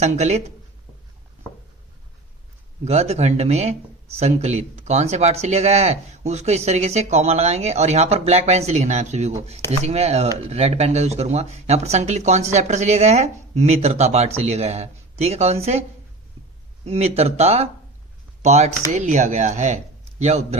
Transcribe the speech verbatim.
संकलित, गद्य खंड में संकलित कौन से पाठ से लिया गया है, उसको इस तरीके से कॉमा लगाएंगे और यहाँ पर ब्लैक पेन से लिखना है आप सभी को, जैसे कि मैं रेड पेन का यूज करूंगा। यहाँ पर संकलित कौन से चैप्टर से लिया गया है, मित्रता पाठ से लिया गया है। ठीक है, कौन से, मित्रता पाठ से लिया गया है यह उद्धरण।